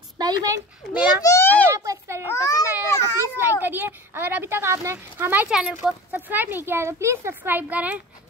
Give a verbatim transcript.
Experiment मेरा। अगर आपको एक्सपेरिमेंट पसंद आया तो प्लीज लाइक करिए। अगर अभी तक आपने हमारे चैनल को सब्सक्राइब नहीं किया है तो प्लीज सब्सक्राइब करें।